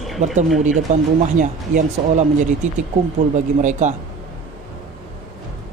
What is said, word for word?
bertemu di depan rumahnya yang seolah menjadi titik kumpul bagi mereka.